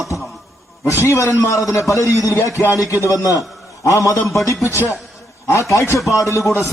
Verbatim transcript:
ഋഷീവരന്മാർ അതിനെ പല രീതിയിൽ വ്യാഖ്യാനിക്കുന്നുവെന്ന് ആ മതം പഠിപ്പിച്ച് ആ കാഴ്ചപ്പാടിലൂടെ